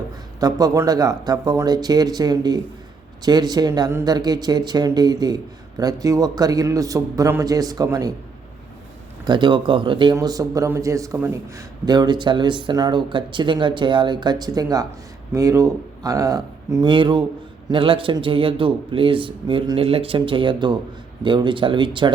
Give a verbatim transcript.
తప్పకుండా తప్పకుండా షేర్ చేయండి షేర్ చేయండి అందరికీ షేర్ చేయండి. ఇది ప్రతి ఒక్కరి ఇల్లు శుభ్రము చేసుకోమని, ప్రతి ఒక్క హృదయము శుభ్రము చేసుకోమని దేవుడు చదివిస్తున్నాడు. ఖచ్చితంగా చేయాలి. ఖచ్చితంగా మీరు మీరు నిర్లక్ష్యం చేయొద్దు. ప్లీజ్ మీరు నిర్లక్ష్యం చేయొద్దు. దేవుడు చదివిచ్చాడు.